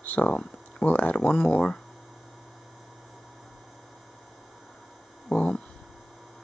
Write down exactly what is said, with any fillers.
So we'll add one more. Well,